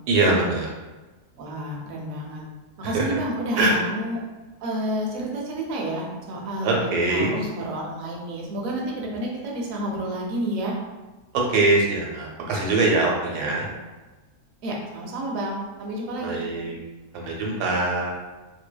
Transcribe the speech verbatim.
Iya, benar. Wah, keren banget. Makasih nih, Bang, udah mau, eee, cerita-cerita ya soal Oke. pengaruh suara orang lain nih. Semoga nanti ke depannya kita bisa ngobrol lagi nih ya. Oke, siap. Makasih juga ya waktunya. Iya, sama-sama, Bang. Sampai jumpa lagi. Baik, sampai jumpa.